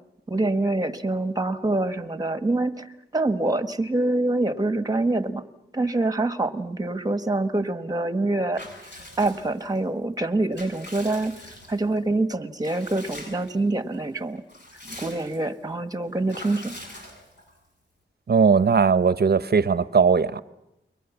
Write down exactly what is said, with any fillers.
古典音乐也听巴赫什么的，因为但我其实因为也不是专业的嘛，但是还好，你比如说像各种的音乐 app，它有整理的那种歌单，它就会给你总结各种比较经典的那种古典乐，然后就跟着听听。哦，那我觉得非常的高雅。